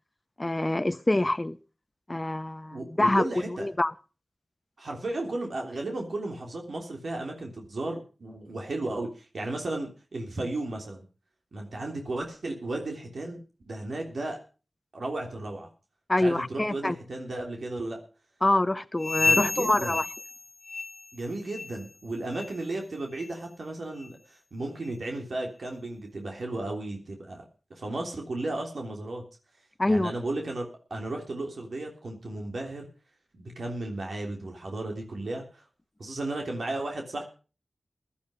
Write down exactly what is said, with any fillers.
آآ الساحل، آآ و دهب وكل حتّة. ونويبع. حرفيًا كل م غالبًا كل محافظات مصر فيها أماكن تتزار و وحلوة أوي، يعني مثلًا الفيوم مثلًا، ما أنتِ عندِك وادي ال وادي الحيتان ده هناك ده روعة الروعة، مش عارف أيوه، أنتِ رُحتِ حكاية وادي تانية. الحيتان ده قبل كده والّا لأ؟ آه رُحته، جميل رُحته مرّة جدًا. واحدة. جميل جدًا، والأماكن اللي هي بتبقى بعيدة حتى مثلًا ممكن يتعمل فيها الcamping تبقى حلوة أوي، تبقى فمصر كلّها أصلًا مزارات، يعني أيوه. أنا باقول لِك أنا أنا رُحت الأقصر ديّة كنت منبهر بكَم المعابد والحضارة دي كلّها، خصوصًا إن أنا كان معايا واحد صاحبي